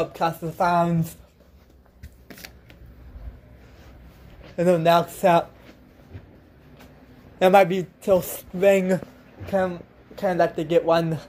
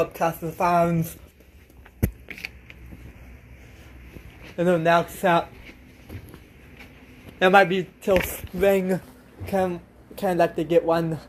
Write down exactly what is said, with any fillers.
Castle fans. And then next that it might be till spring. Can can let they get one